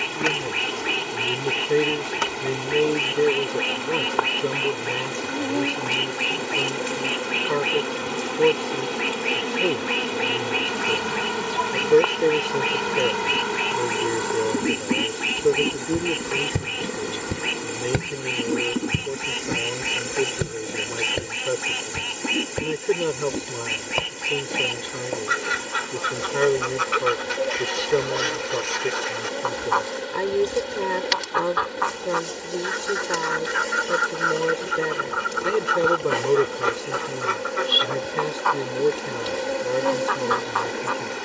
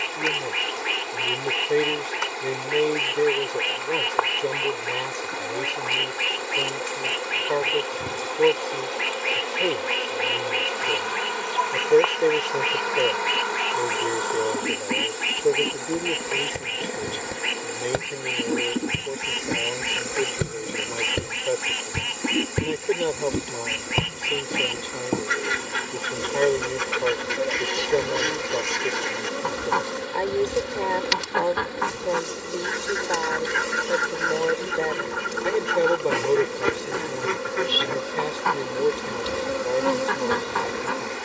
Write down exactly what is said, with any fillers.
In the craters, they made there was at once a jumbled mass of masonry, furniture, carpets, corpses, a chaos of nameless things. At first they were sent to Paris, where Jews were ours, so that the duty of policing the state, of maintaining order, enforcing silence and good behavior might be entrusted to them. And I could not help smiling, seeing so incongruous this entirely new cult, this someone that fits my confidence. I use a cab of from three to five, but the more the better. I had traveled by motor car since morning, and had passed through more towns, large and small, in my country.